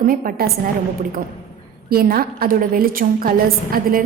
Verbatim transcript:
பட்டாசுனா ரொம்ப பிடிக்கும். ஏன்னா அதோட வெளிச்சம், கலர்ஸ், அதில்